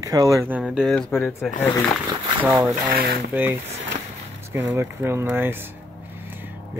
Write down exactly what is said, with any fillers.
color than it is, but it's a heavy solid iron base. It's gonna look real nice. We